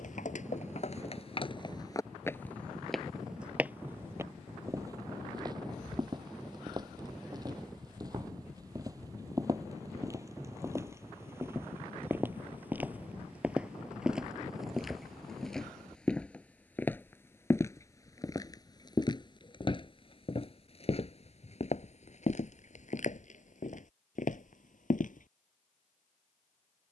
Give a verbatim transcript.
(no speech)